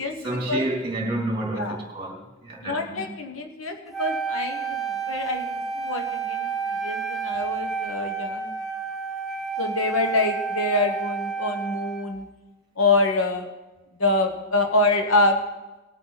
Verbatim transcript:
Yes, Some because shape thing. I don't know what was yeah, it called. Yeah, that not like one. Indian serials, because I remember I used to watch Indian serials when I was uh, young. So they were like they are going on moon, or uh, the uh, or uh,